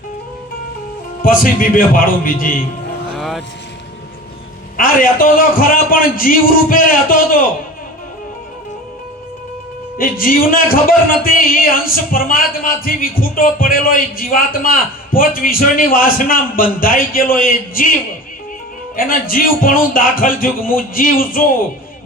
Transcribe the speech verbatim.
પછી બીબે પાડું બીજી આ રહેતો તો ખરા પણ જીવ રૂપે રહેતો તો એ જીવને ખબર નથી એ અંશ પરમાત્માથી વિખૂટો પડેલો એ જીવાત્મા પોચ વિષયની વાસના બંધાઈ ગયેલો એ જીવ એના જીવ પણ દાખલ થયું કે હું જીવ છું